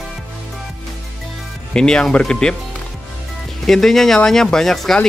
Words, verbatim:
Ini yang berkedip. Intinya nyalanya banyak sekali